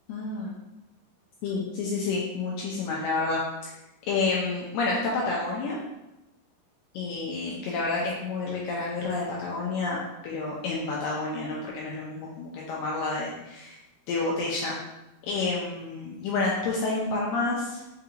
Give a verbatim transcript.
Sí, sí, sí, sí, muchísimas, la verdad. Em, bueno, está Patagonia, y que la verdad que es muy rica la birra de Patagonia, pero en Patagonia, ¿no? Porque no es lo mismo como que tomarla de, de botella. Em, y bueno, después hay un par más.